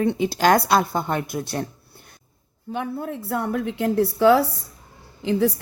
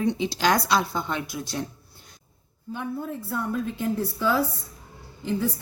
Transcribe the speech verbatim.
it as alpha hydrogen. One more example we can discuss in this